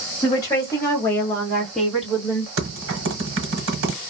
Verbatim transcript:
We were tracing our way along our favorite woodlands